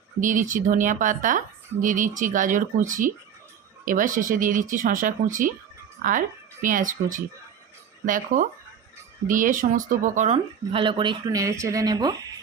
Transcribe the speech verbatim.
দিয়ে দিচ্ছি ধনিয়া পাতা, দিয়ে দিচ্ছি গাজর কুচি, এবার শেষে দিয়ে দিচ্ছি শসা কুচি আর পেঁয়াজ কুচি। দেখো দিয়ে সমস্ত উপকরণ ভালো করে একটু নেড়ে চেড়ে নেব।